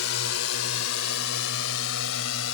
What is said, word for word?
(no speech)